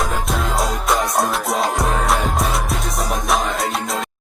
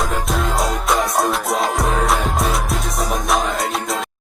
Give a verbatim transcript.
got three old thoughts, new guap, wearing that thing. Bitches on my line, and you know